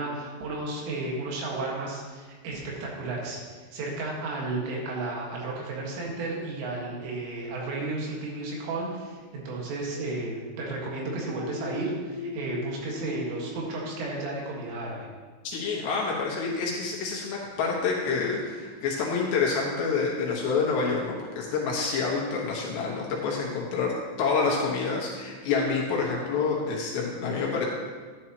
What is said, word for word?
unos, eh, unos shawarmas espectaculares cerca al, eh, a la, al Rockefeller Center y al, eh, al Radio City Music Hall. Entonces eh, te recomiendo que si vuelves a ir, eh, busques eh, los food trucks que hay allá de comida árabe. Sí, ah, me parece bien. Es que esa es una parte que, que está muy interesante de, de la ciudad de Nueva York, ¿no? Porque es demasiado internacional, ¿no? Te puedes encontrar todas las comidas y a mí, por ejemplo, este, a mí me parece